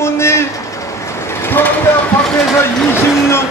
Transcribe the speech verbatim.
박대사 이십 년